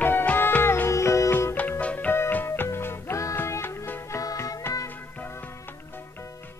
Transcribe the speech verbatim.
(no speech)